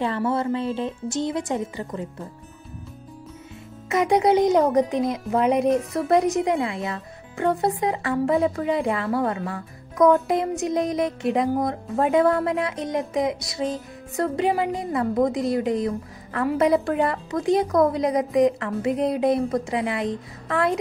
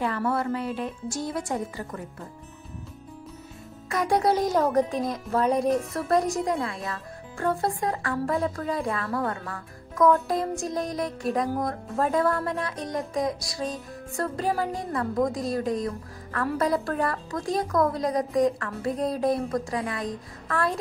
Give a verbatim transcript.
രാമവർമ്മയുടെ ജീവചരിത്രക്കുറിപ്പ്. കഥകളി ലോകത്തിന് വളരെ സുപരിചിതനായ പ്രൊഫസർ അമ്പലപ്പുഴ രാമവർമ്മ കോട്ടയം ജില്ലയിലെ കിടങ്ങൂർ വടവാമന ഇല്ലത്ത് ശ്രീ സുബ്രഹ്മണ്യൻ നമ്പൂതിരിയുടെയും അമ്പലപ്പുഴ പുതിയ കോവിലകത്ത് അംബികയുടെയും പുത്രനായി ആയിരത്തി